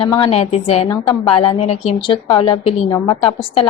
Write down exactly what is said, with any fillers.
ng mga netizen ng tambalan ni Kim Chiu at Paolo Abilino matapos talaga